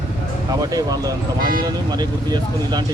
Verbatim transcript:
కాబట్టి వాళ్ళ అంత మాన్యులను మరీ గుర్తు చేసుకుని ఇలాంటి